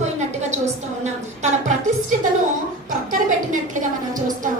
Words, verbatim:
పోయినట్టుగా చూస్తూ ఉన్నాం. తన ప్రతిష్ఠితను పక్కన పెట్టినట్లుగా మనం చూస్తాం.